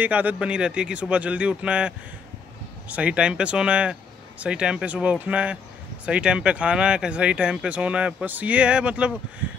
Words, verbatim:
एक आदत बनी रहती है कि सुबह जल्दी उठना है, सही टाइम पे सोना है, सही टाइम पे सुबह उठना है, सही टाइम पे खाना है, सही टाइम पे सोना है। बस ये है, मतलब